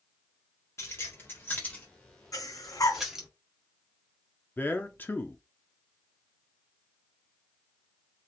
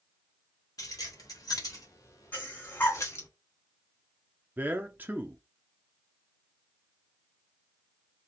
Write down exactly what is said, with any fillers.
There too.